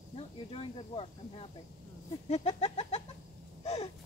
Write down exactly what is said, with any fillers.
No, you're doing good work. I'm happy. Mm-hmm.